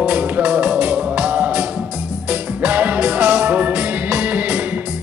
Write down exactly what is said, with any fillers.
Lord.